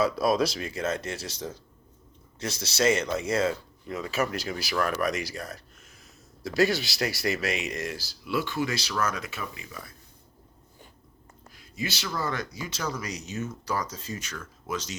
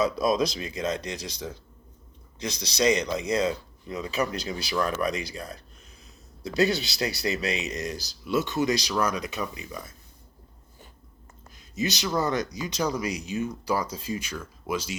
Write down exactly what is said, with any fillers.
oh, this would be a good idea just to, just to say it. Like, yeah, you know, the company's going to be surrounded by these guys. The biggest mistakes they made is look who they surrounded the company by. You surrounded, you telling me you thought the future was these